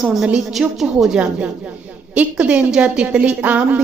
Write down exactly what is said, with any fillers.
ਸੁਣਨ ਲਈ ਚੁੱਪ ਹੋ ਜਾਂਦੇ। ਇੱਕ ਦਿਨ ਜਦ ਤਿਤਲੀ ਆਮ